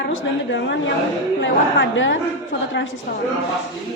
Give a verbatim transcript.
arus dan tegangan yang lewat pada fototransistor.